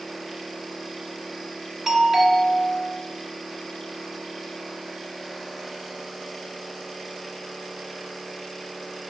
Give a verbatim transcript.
(no speech)